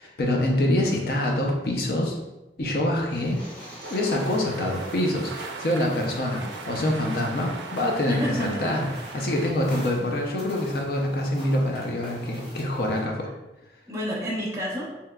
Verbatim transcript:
Pero en teoría si estás a dos pisos y yo bajé, esa cosa está a dos pisos. Sea una persona o sea un fantasma, va a tener que saltar. Así que tengo tiempo de correr. Yo creo que salgo de la casa y miro para arriba a ver qué, qué joraca fue. Bueno, en mi caso,